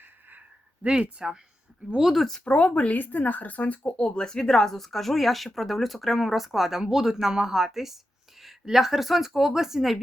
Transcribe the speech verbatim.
Дивіться, будуть спроби лізти на Херсонську область. Відразу скажу, я ще продивлюсь окремим розкладом. Будуть намагатись. Для Херсонської області найбільше